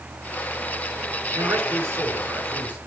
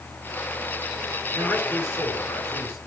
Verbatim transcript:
There must be four, at least.